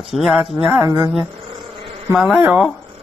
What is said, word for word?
骑呀骑呀，这些，马来哟。